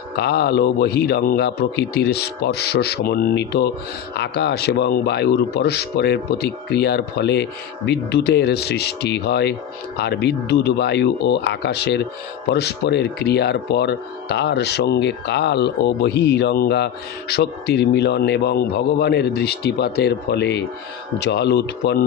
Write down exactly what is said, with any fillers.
কাল ও বহিরঙ্গা প্রকৃতির স্পর্শ সমন্বিত আকাশ এবং বায়ুর পরস্পরের প্রতিক্রিয়ার ফলে বিদ্যুতের সৃষ্টি হয়। আর বিদ্যুৎ বায়ু ও আকাশের পরস্পরের ক্রিয়ার পর তার সঙ্গে কাল ও বহিরঙ্গা শক্তির মিলন এবং ভগবানের দৃষ্টিপাতের ফলে জল উৎপন্ন